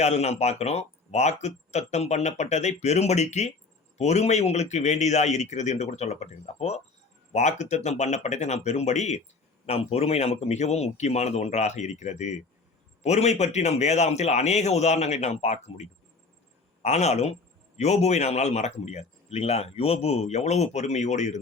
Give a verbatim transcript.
நாம் பார்க்கிறோம், வாக்குத்தத்தம் பண்ணப்பட்டதை பெரும்படிக்கு பொறுமை உங்களுக்கு வேண்டியதாக இருக்கிறது என்று கூட சொல்லப்பட்டிருக்கு. அப்போ வாக்குத்தத்தம் பண்ணப்பட்டதை நாம் பெரும்படி நாம் பொறுமை நமக்கு மிகவும் முக்கியமானது ஒன்றாக இருக்கிறது. பொறுமை பற்றி நம் வேதாந்தத்தில் அநேக உதாரணங்களை நாம் பார்க்க முடியும். ஆனாலும் யோபுவை நம்மளால் மறக்க முடியாது இல்லைங்களா? யோபு எவ்வளவு பொறுமையோடு இருந்தார்.